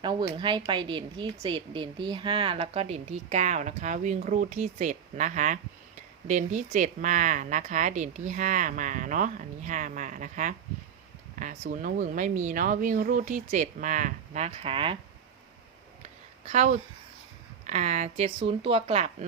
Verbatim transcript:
น้องเวิงให้ไปเด่นที่เจ็ดเด่นที่ห้าแล้วก็เด่นที่เก้านะคะวิ่งรูดที่เจ็ดนะคะเด่นที่เจ็ดมานะคะเด่นที่ห้ามาเนาะอันนี้ห้ามานะคะอ่าศูนย์น้องเวิงไม่มีเนาะวิ่งรูดที่เจ็ดมานะคะเข้าอ่าเจ็ดศูนย์ตัวกลับ